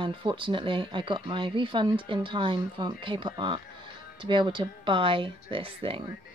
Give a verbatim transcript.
And fortunately I got my refund in time from K-Pop Art to be able to buy this thing.